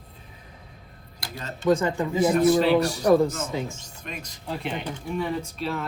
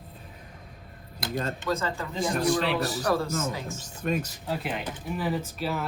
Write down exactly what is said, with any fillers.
You got. Was that the? This yeah, is the Sphinx. Oh, the no, Sphinx. Sphinx. Okay. okay, and then it's got.